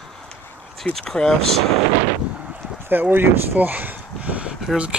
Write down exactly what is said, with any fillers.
teach crafts that were useful. Here's a